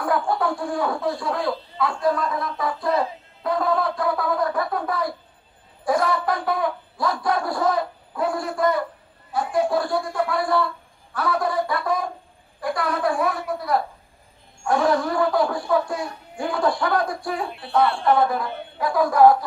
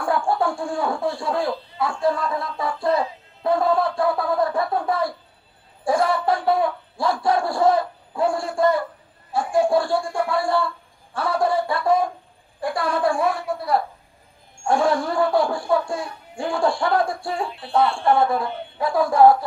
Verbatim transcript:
আমরা কোথায় তুলিয়ে হতে হিসাবে আজকের মাঠে নামতে হচ্ছে। পনেরো লাখ জনতা আমাদের বেতন পাই, এটা অত্যন্ত লজ্জার বিষয়। কমিটিতে আজকে পরিচয় দিতে পারি না আমাদের এই বেতন, এটা আমাদের মৌলিক অধিকার। আমরা নিয়মিত অফিস করছি, নিয়মিত সেবা দিচ্ছি, আমাদের বেতন দেওয়া